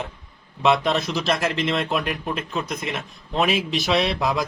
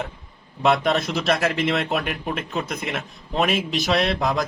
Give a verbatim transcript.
বা তারা শুধু টাকার বিনিময়ে কন্টেন্ট প্রোটেক্ট করতেছে কিনা, অনেক বিষয়ে ভাবা